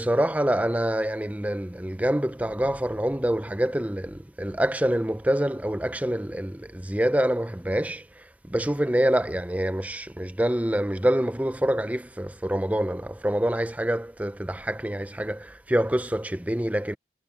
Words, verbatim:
بصراحة لا، انا يعني ال- ال- الجنب بتاع جعفر العمدة والحاجات ال- ال- الاكشن المبتذل او الاكشن ال- ال- الزيادة انا ما بحبهاش. بشوف ان هي لا، يعني هي مش مش ده ال- مش ده اللي المفروض اتفرج عليه في في رمضان. انا في رمضان عايز حاجة ت- تضحكني، عايز حاجة فيها قصة تشدني، لكن